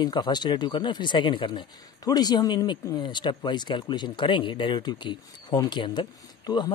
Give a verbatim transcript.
इनका first derivative करना है, फिर सेकंड करना है। थोड़ी सी हम इनमें स्टेप वाइज कैलकुलेशन करेंगे डेरिवेटिव की फॉर्म के अंदर, तो हमारे